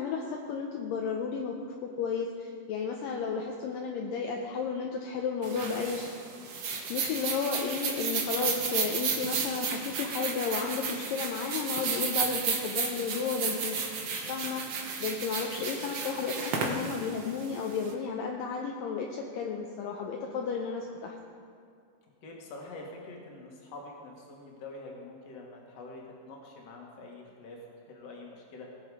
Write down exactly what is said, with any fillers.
اعملوا حسابكم إن أنتم تبرروا لي موقفكم كويس، يعني مثلًا لو لاحظتوا إن أنا متضايقة تحاولوا إن أنتم تحلوا الموضوع بأي شكل، مش اللي هو إيه إن خلاص أنتِ مثلًا حكيتِ حاجة وعندِك مشكلة معاها نقعد نقول بقى ده أنتِ مكبرة الموضوع، ده أنتِ مش فاهمة، ده أنتِ ما أعرفش إيه، فأنا بصراحة بقيت أحس إن هُم بيهاجموني أو بياخدوني على قد عقلي، فما بقيتش أتكلم الصراحة، بقيت أفضّل إن أنا أسكت أحسن. أوكي، بصراحة هي فكرة إن أصحابِك نفسهم يبدأوا يهاجموكِ لمّا تحاولي تتناقشي معاهم في أي خلاف وتحلوا أي مشكلة،